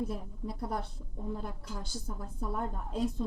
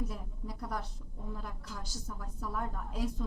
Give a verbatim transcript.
ne kadar onlara karşı savaşsalar da en son